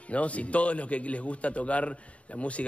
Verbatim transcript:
¿no? Si todos los que les gusta tocar la música